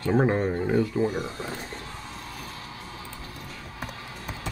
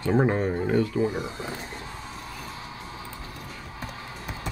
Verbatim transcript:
Number nine is the winner.